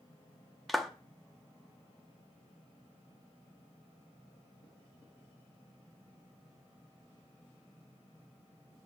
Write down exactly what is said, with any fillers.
(no speech)